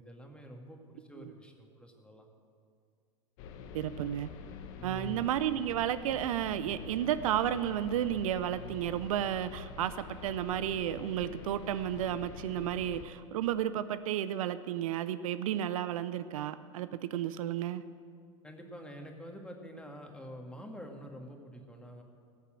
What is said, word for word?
இது எல்லாமே ரொம்ப புடிச்ச ஒரு விஷயம் கூட சொல்லலாம். சிறப்புங்க. அ இந்த மாரி நீங்க வளர்க்க அ எ எந்த தாவரங்கள் வந்து நீங்க வளர்த்தீங்க? ரொம்ப ஆசைப்பட்டு அந்த மாரி உங்களுக்கு தோட்டம் வந்து அமைச்சு இந்த மாரி ரொம்ப விருப்பப்பட்டு எது வளர்த்தீங்க? அது இப்ப எப்படி நல்லா வளர்ந்துருக்கா? அத பத்தி கொஞ்சம் சொல்லுங்க. கண்டிப்பாங்க. எனக்கு வந்து பார்த்தீங்கன்னா, அ மாம்பழம்னா ரொம்ப பிடிக்கும். நான்